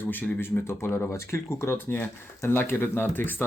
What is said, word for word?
musielibyśmy to polerować kilkukrotnie. Ten lakier na tych